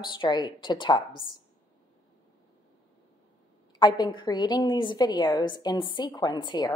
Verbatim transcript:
straight to tubs. I've been creating these videos in sequence here